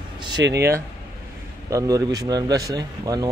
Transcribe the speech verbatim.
Scenia tahun dua ribu sembilan belas nih, manual.